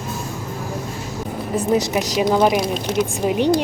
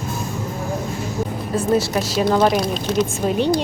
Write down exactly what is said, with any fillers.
Знижка ще на вареники від своєї лінії.